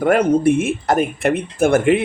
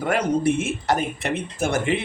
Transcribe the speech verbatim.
முடி அதை கவித்தவர்கள்